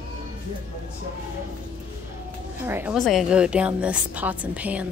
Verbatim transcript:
All right, I wasn't gonna go down this pots and pans